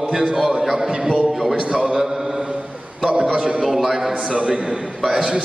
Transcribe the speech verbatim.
Volunteers, all the young people, we always tell them, not because you have no life in serving, but actually